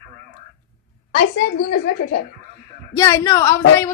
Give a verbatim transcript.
I said Luna's retro tech. Yeah, no, I was not able